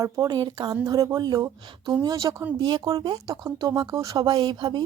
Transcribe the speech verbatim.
তারপর এর কান ধরে বলল, তুমিও যখন বিয়ে করবে তখন তোমাকেও সবাই এইভাবেই